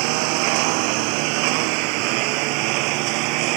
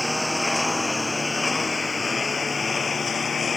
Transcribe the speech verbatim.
(no speech)